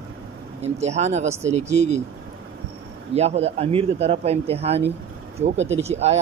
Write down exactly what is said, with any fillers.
امتحان اخیستل کېږي یا خو د امیر د طرفه امتحاني چې وکتل چې آیا